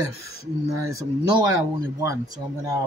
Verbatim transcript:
If I have no, I have only one, so I'm gonna have